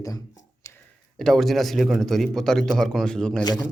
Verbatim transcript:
এটা অরিজিনাল সিলিকনের তৈরি, প্রতারিত হওয়ার কোনো সুযোগ নেই। দেখেন